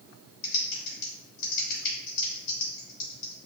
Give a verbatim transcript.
(no speech)